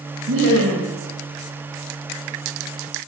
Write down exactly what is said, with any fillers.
(no speech)